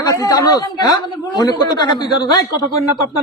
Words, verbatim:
টাকা তুই জানো? হ্যাঁ উনি কত টাকা তুই জানো? কথা কই না তো আপনার